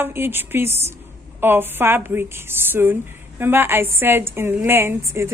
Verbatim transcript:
each piece of fabric sewn. Remember I said in length it